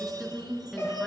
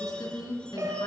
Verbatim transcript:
History and